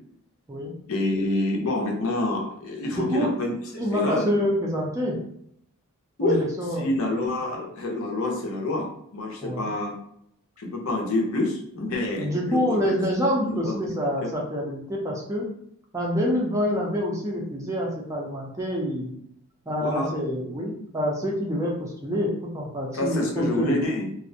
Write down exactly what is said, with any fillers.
Et bon, maintenant, il faut qu'il Pour apprenne de ses pouvoir erreurs. se présenter aux Oui, si élections. la loi, la loi, c'est la loi. Moi, je sais Ouais. pas, je peux pas en dire plus, Et mais du je coup, les, les gens doutent aussi de sa, sa fiabilité parce que en deux mille vingt, il avait aussi refusé à ses parlementaires et à, voilà. ses, oui, à ceux qui devaient postuler pour son parti. Ça, c'est ce que je voulais dire.